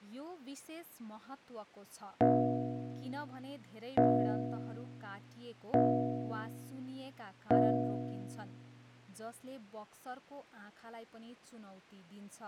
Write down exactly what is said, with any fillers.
यो विशेष महत्त्वको छ किनभने धेरै भिडन्तहरू काटिएको वा सुन्निएका कारण रोकिन्छन्, जसले बक्सरको आँखालाई पनि चुनौती दिन्छ।